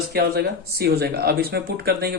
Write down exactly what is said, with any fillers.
क्या हो जाएगा सी हो जाएगा। अब इसमें पुट कर देंगे